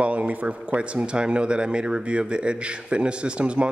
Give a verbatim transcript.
Following me for quite some time know that I made a review of the Edge Fitness Systems monitor.